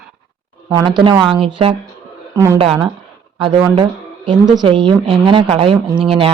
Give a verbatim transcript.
ഓണത്തിന് വാങ്ങിച്ച മുണ്ടാണ്. അതുകൊണ്ട് എന്ത് ചെയ്യും, എങ്ങനെ കളയും എന്നിങ്ങനെ